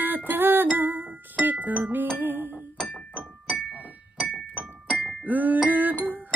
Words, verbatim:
なたの瞳潤む